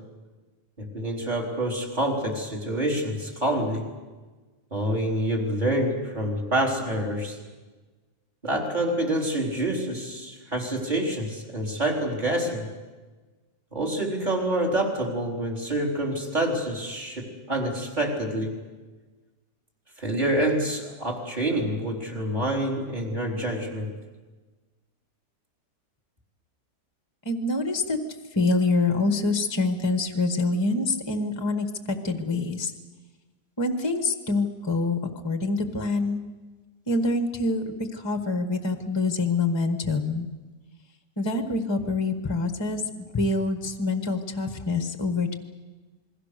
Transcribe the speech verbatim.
You need to approach complex situations calmly, knowing you've learned from past errors. That confidence reduces hesitations and second guessing. Also become more adaptable when circumstances shift unexpectedly. Failure ends up training both your mind and your judgment. I've noticed that failure also strengthens resilience in unexpected ways. When things don't go according to plan, you learn to recover without losing momentum. That recovery process builds mental toughness over time.